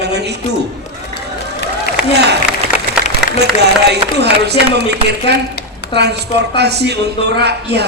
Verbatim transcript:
Jangan itu. Ya, negara itu harusnya memikirkan transportasi untuk rakyat.